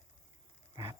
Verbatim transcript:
นะครับ